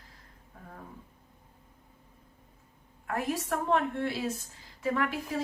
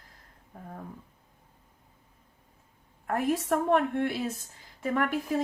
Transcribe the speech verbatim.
Um, are you someone who is, there might be feeling